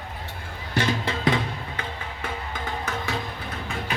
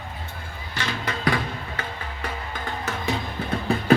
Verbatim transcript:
(no speech)